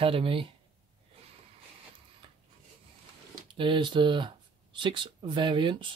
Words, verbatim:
ahead of me. There's the six variants.